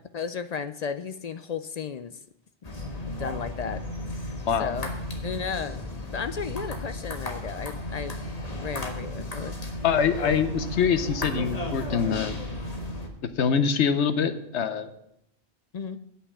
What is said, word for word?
poster friend said he's seen whole scenes done like that. Wow. So, who knows? But I'm sorry, you had a question a minute ago. I, I ran over you. Uh, I, I was curious, you said you worked in the, the film industry a little bit. Uh, mm-hmm.